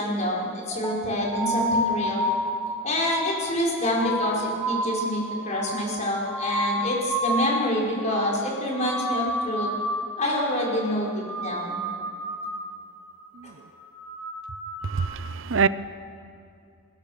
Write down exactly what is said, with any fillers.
random, it's rooted in something real. And it's wisdom because it teaches me to trust myself, and it's the memory because it reminds me of truth I already know deep down.